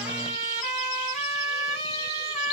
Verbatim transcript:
(no speech)